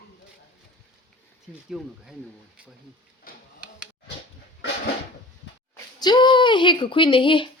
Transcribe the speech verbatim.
Chiêu chiêu nó cái nồi coi hi. Chứ hi cái queen này hi.